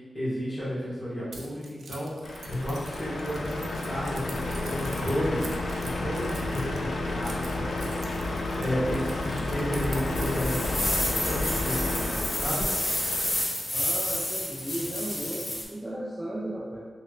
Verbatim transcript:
existe a Defensoria Pública, então os nossos servidores administrados, servidores, Ah, entendi. É muito interessante, rapaz.